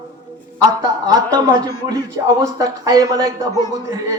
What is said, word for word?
आता आता माझ्या मुलीची अवस्था काय मला एकदा बघू दे.